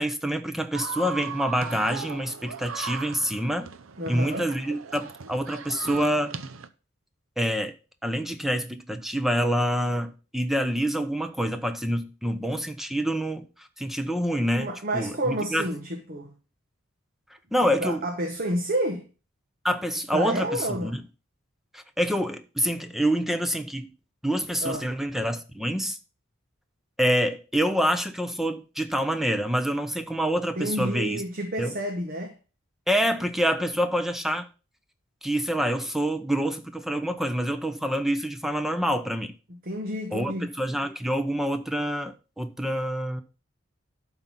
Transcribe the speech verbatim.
isso também porque a pessoa vem com uma bagagem, uma expectativa em cima, e Uhum. muitas vezes a, a outra pessoa, é, além de criar expectativa, ela idealiza alguma coisa, pode ser no, no bom sentido, no sentido ruim, né? Ma- Mas Tipo, é como muito assim? engraçado. Tipo, Não, é que a, eu, a pessoa em si? a, pessoa, a Pra outra pessoa, ela? né? É que eu, assim, eu entendo assim que duas pessoas Ah, tendo interações, é, eu acho que eu sou de tal maneira, mas eu não sei como a outra pessoa vê isso, entendi, te entendeu? percebe, né? É, porque a pessoa pode achar que, sei lá, eu sou grosso porque eu falei alguma coisa, mas eu tô falando isso de forma normal pra mim. Entendi, Ou a entendi. pessoa já criou alguma outra outra